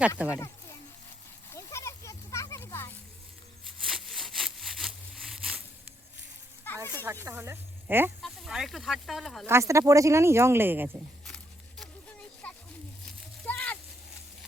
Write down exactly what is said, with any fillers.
কাটতে পারে। হ্যাঁ কাস্তেটা পড়েছিল নি, জং লেগে গেছে।